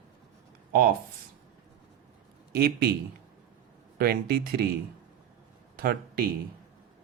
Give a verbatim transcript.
of A P twenty-three thirty